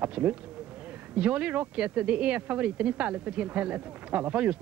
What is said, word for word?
Absolut. Jolly Rocket, det är favoriten i stallet för tillfället. I alla fall just